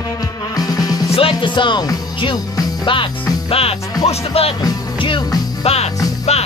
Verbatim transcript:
Select the song. Juke, box, box. Push the button. Juke, box, box.